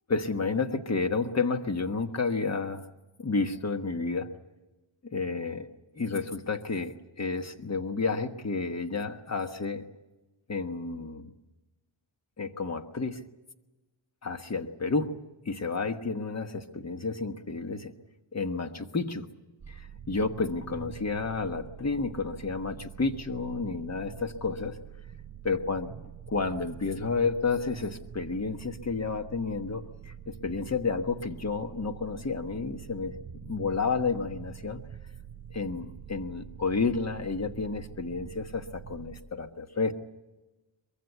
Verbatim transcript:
Pues imagínate que era un tema que yo nunca había visto en mi vida, eh, y resulta que es de un viaje que ella hace en, eh, como actriz hacia el Perú y se va y tiene unas experiencias increíbles en, en Machu Picchu. Yo pues ni conocía a la actriz, ni conocía a Machu Picchu, ni nada de estas cosas, pero cuando, cuando empiezo a ver todas esas experiencias que ella va teniendo, experiencias de algo que yo no conocía, a mí se me volaba la imaginación en, en oírla, ella tiene experiencias hasta con extraterrestres